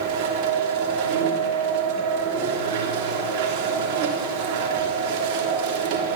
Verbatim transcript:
(no speech)